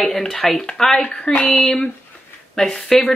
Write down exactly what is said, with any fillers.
and tight eye cream. My favorite